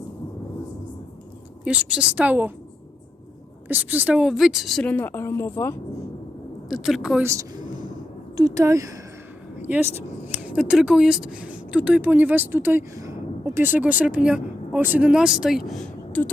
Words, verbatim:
Już przestało. Już przestało wyć syrena alarmowa. To tylko jest tutaj. Jest. To tylko jest tutaj, ponieważ tutaj o pierwszego sierpnia o siedemnastej